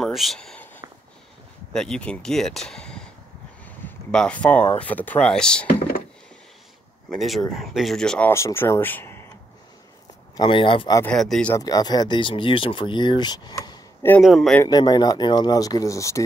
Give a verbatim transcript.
that you can get by far for the price. I mean, these are these are just awesome trimmers. I mean, I've I've had these I've I've had these and used them for years, and they're they may not you know they're not as good as a steel.